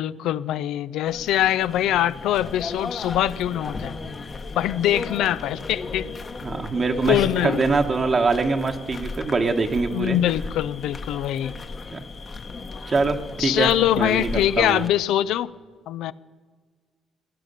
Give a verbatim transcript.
बिल्कुल भाई, जैसे आएगा भाई आठों एपिसोड सुबह क्यों ना हो जाए, बट देखना है पहले। हाँ, मेरे को मैसेज कर देना, दोनों लगा लेंगे मस्त टीवी पे, बढ़िया देखेंगे पूरे। बिल्कुल बिल्कुल भाई, चलो ठीक है। चलो भाई ठीक है, आप भी सो जाओ, अब मैं